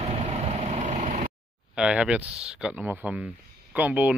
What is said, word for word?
Ja, ich habe jetzt gerade nochmal vom Kornboden